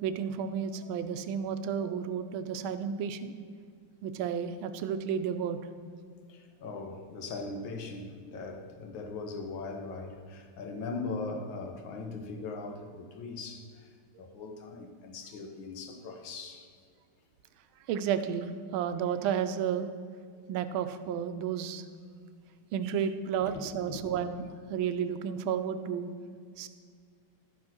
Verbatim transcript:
Waiting for Me. It's by the same author who wrote The Silent Patient, which I absolutely devoured. Oh, The Silent Patient. That that was a wild ride. I remember uh, trying to figure out the twist the whole time and still being surprised. Exactly. Uh, the author has a knack of uh, those intricate plots, uh, so I'm really looking forward to s-